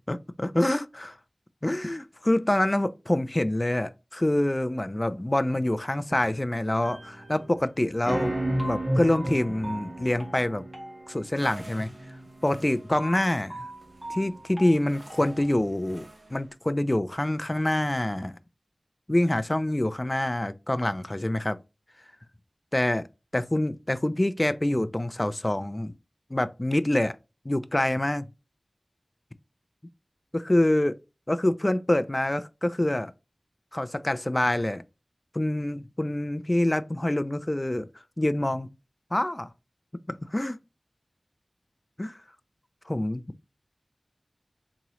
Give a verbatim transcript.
คือตอนนั้นนะผมเห็นเลยอะคือเหมือนแบบบอลมันอยู่ข้างซ้ายใช่ไหมแล้วแล้วปกติแล้วแบบเพื่อนร่วมทีมเลี้ยงไปแบบสุดเส้นหลังใช่ไหมปกติกองหน้าที่ที่ดีมันควรจะอยู่มันควรจะอยู่ข้างข้างหน้าวิ่งหาช่องอยู่ข้างหน้ากองหลังเขาใช่ไหมครับแต่แต่คุณแต่คุณพี่แกไปอยู่ตรงเสาสองแบบมิดเลยอะอยู่ไกลมาก ก็คือก็คือเพื่อนเปิดมาก็ก็คือเขาสกัดสบายเลยคุณคุณพี่รัฐคุณฮอยลุนก็คือยืนมองอ้าผม